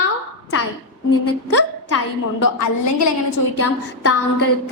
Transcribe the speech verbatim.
Time, നിനക്ക് time ഉണ്ടോ? അല്ലെങ്കിൽ എങ്ങനെ ചോദിക്കാം? താങ്കൾക്ക്